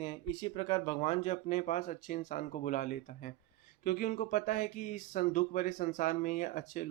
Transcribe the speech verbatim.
हैं। इसी प्रकार भगवान जो अपने पास अच्छे इंसान को बुला लेता है, क्योंकि उनको पता है कि इस दुख भरे संसार में ये अच्छे